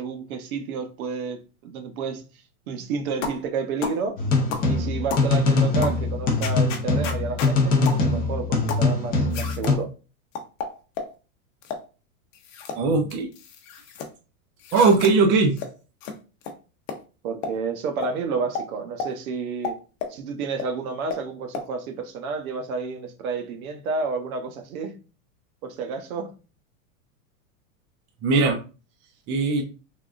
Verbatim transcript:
busques sitios puede, donde puedes tu instinto decirte que hay peligro, y si vas con alguien local que conozca el terreno y a la gente, es mucho mejor porque estarás más, más seguro. Ok. Ok, ok. Porque eso para mí es lo básico. No sé si, si tú tienes alguno más, algún consejo así personal, llevas ahí un spray de pimienta o alguna cosa así, por si acaso. Mira, y